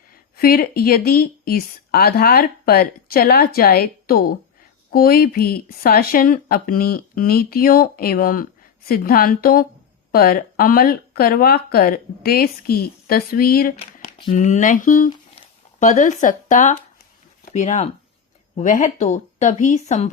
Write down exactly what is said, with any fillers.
फिर यदि इस आधार पर चला जाए तो कोई भी शासन अपनी नीतियों एवं सिद्धांतों पर अमल करवाकर देश की तस्वीर नहीं बदल सकता। विराम। वह तो तभी संभव